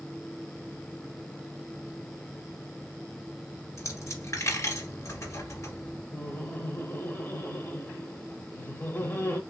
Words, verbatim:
(no speech)